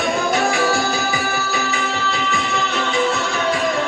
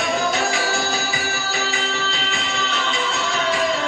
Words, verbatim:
(no speech)